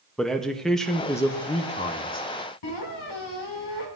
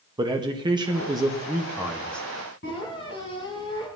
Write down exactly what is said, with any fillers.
But education is of three kinds.